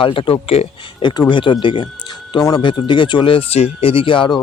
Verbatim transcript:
খালটা টপকে একটু ভেতর দিকে। তো আমরা ভেতর দিকে চলে এসেছি। এদিকে আরও